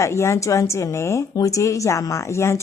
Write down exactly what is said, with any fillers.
အရန်ကျွမ်းကျင်နေငွေကြေးအရာမှာအရန်